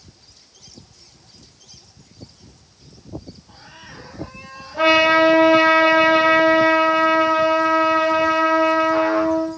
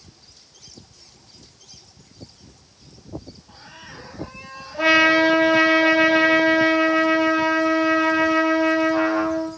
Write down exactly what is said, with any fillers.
(no speech)